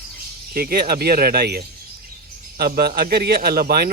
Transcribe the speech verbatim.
ठीक है। अब ये रेड आई है। अब अगर ये अल्बाइनो